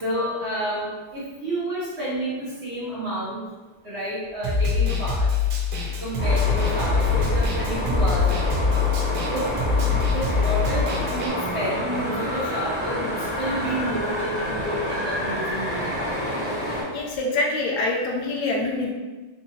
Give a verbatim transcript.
So, um, if you were spending the same amount, right, uh, taking a bath compared to a shower, so if you're spending two hours in a bath, the, the water that you would spend using the shower would still be more good than using the bath. Yes, exactly. I completely agree with